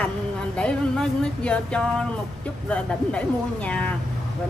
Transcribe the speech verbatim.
để nó, nó cho một chút đỉnh để mua nhà.